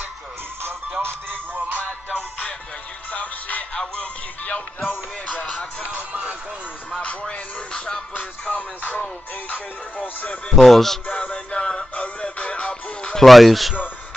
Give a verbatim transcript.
Your dope dick with my dope digger. You talk shit, I will kick your dope nigga. I call my goons. My brand new chopper is coming soon. A K forty-seven. Pause. Close.